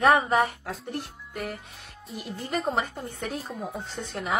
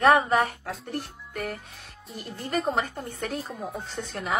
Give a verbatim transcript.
estás triste y, y vive como en esta miseria y como obsesionada